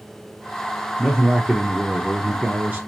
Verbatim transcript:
Nothing like it in the world, where you can always